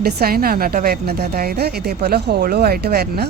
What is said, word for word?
ഡിസൈനാണ് കേട്ടോ വരുന്നത്. അതായത് ഇതേപോലെ ഹോളോ ആയിട്ട് വരുന്ന